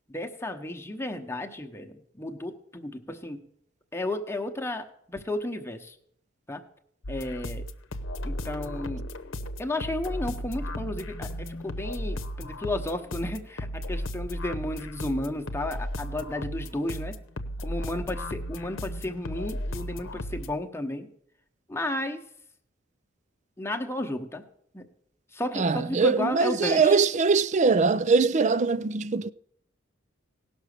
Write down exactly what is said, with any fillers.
Dessa vez, de verdade, velho, mudou tudo. Tipo assim, é, o- é outra. Parece que é outro universo, tá? É, então, eu não achei ruim, não. Ficou muito bom, inclusive. a- é, Ficou bem quer dizer, filosófico, né? A questão dos demônios e dos humanos e tal. A, a dualidade dos dois, né? Como o humano pode ser, o humano pode ser ruim e o demônio pode ser bom também. Mas, nada igual ao jogo, tá? Só que, só Ah, que ficou eu, igual é o mas eu, Dust. eu, es- eu esperado, eu esperado, né? Porque, tipo,